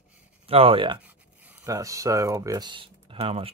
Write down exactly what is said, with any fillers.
Oh yeah, that's so obvious how much